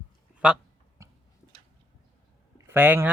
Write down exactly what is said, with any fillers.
ฟักแฟงครับ